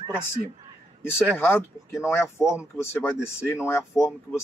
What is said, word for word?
para cima. Isso é errado, porque não é a forma que você vai descer, não é a forma que você